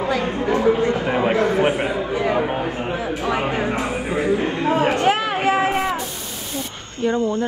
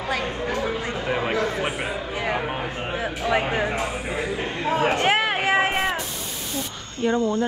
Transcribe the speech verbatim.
Like, they like flip it. Yeah. Um, on the, like this. Yeah, yeah, yeah. 여러분 오늘